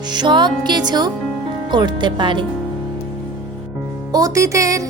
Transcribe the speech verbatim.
সব কিছু করতে পারে। অতীতের